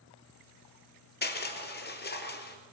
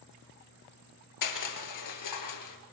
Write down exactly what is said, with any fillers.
(no speech)